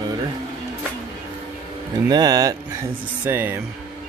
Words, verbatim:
motor. And that is the same.